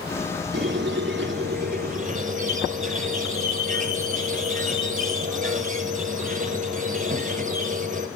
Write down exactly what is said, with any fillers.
(no speech)